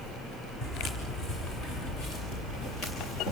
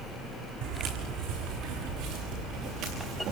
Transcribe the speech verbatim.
(no speech)